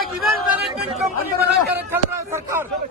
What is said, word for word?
किधर management company बना के रखा सरकार।